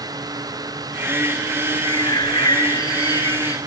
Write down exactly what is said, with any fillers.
(no speech)